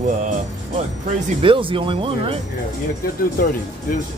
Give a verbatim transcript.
Uh, what? Crazy Bill's the only one, yeah, right? Yeah, yeah. They'll do thirty. There's